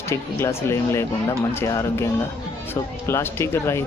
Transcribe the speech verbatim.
plastic గ్లాసులు ఏం లేకుండా మంచి ఆరోగ్యంగా సో ప్లాస్టిక్ రై